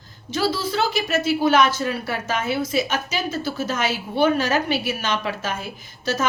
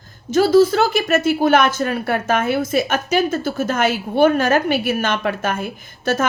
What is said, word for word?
जो दूसरों के प्रतिकूल आचरण करता है उसे अत्यंत दुखदायी घोर नरक में गिरना पड़ता है तथा